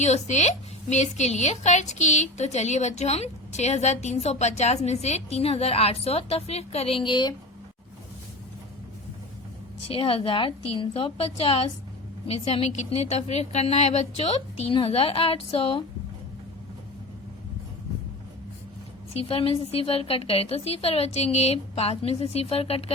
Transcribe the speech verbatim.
से मेज के लिए खर्च की। तो चलिए बच्चों हम छह हजार तीन सौ पचास में से तीन हजार आठ सौ तफरीक करेंगे। छह हजार तीन सौ पचास में से हमें कितने तफरीक करना है बच्चों? तीन हजार आठ सौ। सिफर में से सिफर कट करे तो सिफर बचेंगे। पाँच में से सिफर कट कर